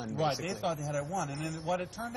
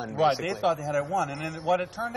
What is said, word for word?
Right, they thought they had it won, and then what it turned